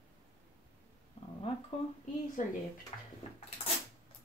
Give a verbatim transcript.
Ovako i zalijepiti.